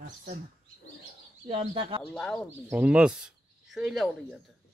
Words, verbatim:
Baksana. Yanda Allah olmuyor. Olmaz. Şöyle oluyordu.